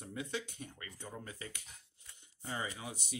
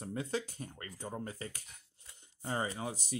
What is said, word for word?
to Mythic. Yeah, we've got a Mythic. Alright, now let's see